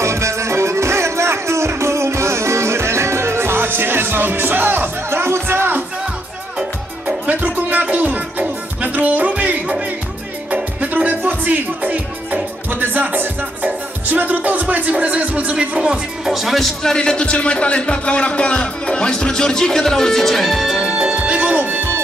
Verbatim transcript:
Drăguța! Pentru cumnatul, pentru rumii, pentru nepoții botezați și pentru toți băieții prezenți, mulțumim frumos! Și avem și clarinetul cel mai talentat la ora actuală, maestru Georgică de la Urziceni.